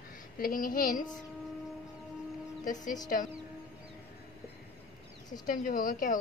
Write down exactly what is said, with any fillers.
लिखेंगे hence the system, system जो होगा क्या होगा